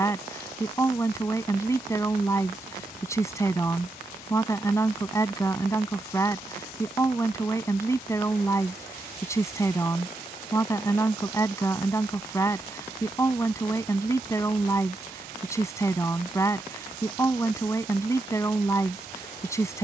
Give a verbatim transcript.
Dad, they all went away and lived their own lives, but she stayed on. Mother and Uncle Edgar and Uncle Fred, they all went away and lived their own lives, but she stayed on. Mother and Uncle Edgar and Uncle Fred, they all went away and lived their own lives, but she stayed on. Fred, they all went away and lived their own lives, but she stayed on.